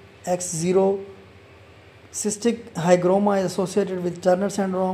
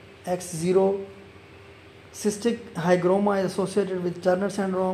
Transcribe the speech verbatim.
X zero. Cystic hygroma is associated with Turner syndrome.